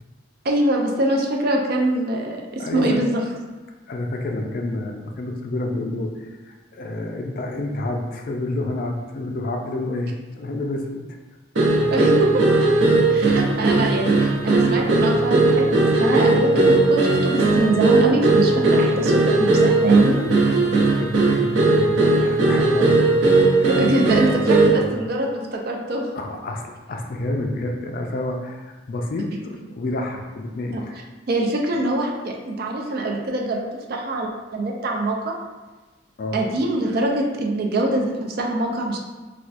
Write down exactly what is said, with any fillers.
ايوه بس انا مش فاكره كان اسمه ايه ايوه، بالظبط. انا فاكر لما كان لما كان دكتور بيرم بيقول له آه انت انت عبد، فيقول له انا عبد، يقول له عبد لونه ايه؟ لونه اسود. انا بقى يعني انا سمعت اللقطه بتاعت وقتها قبل كده كنت شفته بس من زمان قوي فمش فاكره احداثه كانت مساعداني. انت انت فاكر بس مجرد ما افتكرته. آه، اصل اصل جامد بجد، عارف هو بسيط وبيضحك الاثنين. هي الفكره ان هو يعني انت عارف انا قبل كده جربت افتحه على النت على الموقع اه. قديم لدرجه ان جوده ذات نفسها الموقع مش